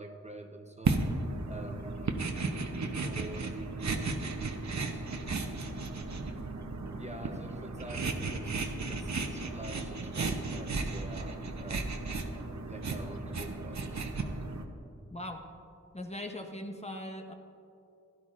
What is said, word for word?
like bread and stuff. Um, ja, also ich würde sagen, das ist Fleisch sehr lecker und gut. Wow, das werde ich auf jeden Fall